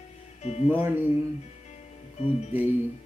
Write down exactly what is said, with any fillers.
Good morning, good day,